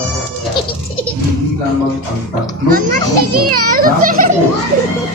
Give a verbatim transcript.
Hindi lamang ang tatlo.